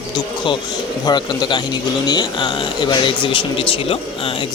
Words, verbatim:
দুঃখ ভরাক্রান্ত কাহিনীগুলো নিয়ে এবার এক্সিবিশনটি ছিল।